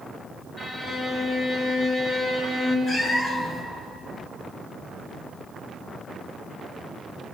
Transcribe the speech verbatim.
(no speech)